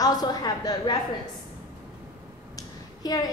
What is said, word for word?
Also have the reference. Here